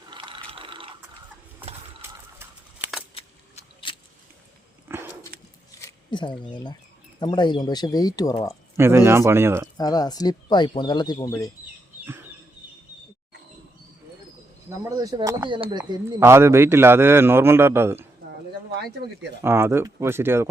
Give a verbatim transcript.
ഈ സാധനം അതല്ല നമ്മുടെ കയ്യിലുണ്ട്, പക്ഷെ വെയിറ്റ് കുറവാണ്. ഇത് ഞാൻ പണിയത് അതാ സ്ലിപ്പായി പോകുന്നു വെള്ളത്തിൽ പോകുമ്പോഴേ. നമ്മുടെ പക്ഷേ വെള്ളത്തിൽ ചെല്ലുമ്പോഴേ തെന്നി അത് വെയിറ്റ് ഇല്ല, അത് നോർമൽ ഡാർട്ടാ, അത് വാങ്ങിച്ചപ്പോൾ കിട്ടിയതാ. ആ അത് ശരിയാ.